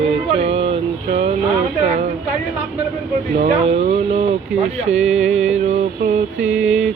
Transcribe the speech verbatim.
চঞ্চলতা নয়ন কিসের প্রতীক